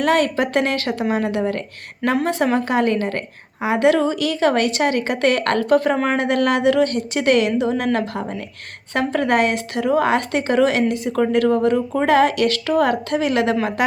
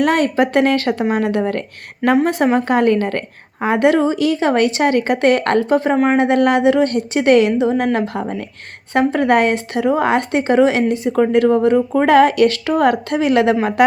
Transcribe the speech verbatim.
ಎಲ್ಲ ಇಪ್ಪತ್ತನೇ ಶತಮಾನದವರೇ, ನಮ್ಮ ಸಮಕಾಲೀನರೇ. ಆದರೂ ಈಗ ವೈಚಾರಿಕತೆ ಅಲ್ಪ ಪ್ರಮಾಣದಲ್ಲಾದರೂ ಹೆಚ್ಚಿದೆ ಎಂದು ನನ್ನ ಭಾವನೆ. ಸಂಪ್ರದಾಯಸ್ಥರು, ಆಸ್ತಿಕರು ಎನ್ನಿಸಿಕೊಂಡಿರುವವರು ಕೂಡ ಎಷ್ಟೋ ಅರ್ಥವಿಲ್ಲದ ಮತ